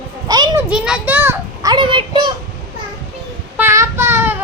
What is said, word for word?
నువ్వు తినద్దు, అడబెట్టు పాప.